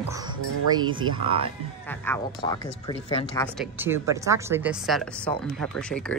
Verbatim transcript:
crazy hot. That owl clock is pretty fantastic too, but it's actually this set of salt and pepper shakers.